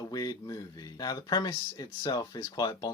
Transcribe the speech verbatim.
a weird movie. Now the premise itself is quite bonkers.